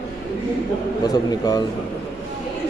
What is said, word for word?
बस अब निकाल